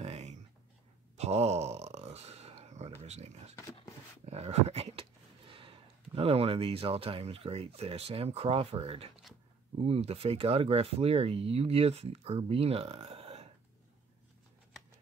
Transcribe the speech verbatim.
Pain. Pause. Whatever his name is. Alright. Another one of these all-time greats there. Sam Crawford. Ooh, the fake autograph Fleer. Yu-Gi-Oh! Urbina.